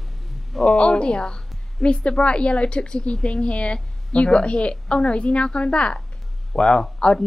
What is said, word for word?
Oh, oh dear. Mister Bright Yellow Tuk-Tuky thing here. You uh-huh. got hit. Oh no, is he now coming back? Wow. I would